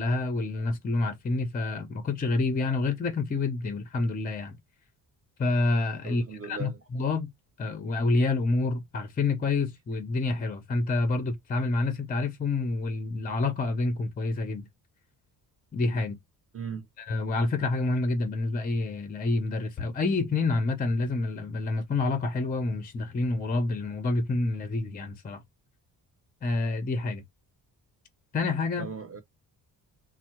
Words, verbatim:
لها والناس كلهم عارفيني، فما كنتش غريب يعني. وغير كده كان في ود والحمد لله يعني. الحمد فالفكرة ان لله. الطلاب آه، واولياء الامور عارفيني كويس والدنيا حلوة، فانت برضو بتتعامل مع ناس انت عارفهم والعلاقة بينكم كويسة جدا. دي حاجة. امم. آه، وعلى فكرة حاجة مهمة جدا بالنسبة لأي لأي مدرس أو أي اتنين عامة، لازم ال- لما تكون العلاقة حلوة ومش داخلين غراب الموضوع بيكون لذيذ يعني صراحة. آه دي حاجة. تاني حاجة، تمام.